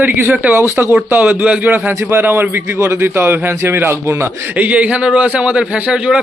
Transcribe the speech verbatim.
কিছু একটা ব্যবস্থা করতে হবে, দু এক জোড়া ফ্যান্সি পায়রা আমার বিক্রি করে দিতে হবে, ফ্যান্সি আমি রাখবো না। এই যে এখানে রয়েছে আমাদের ফ্যাশার জোড়া,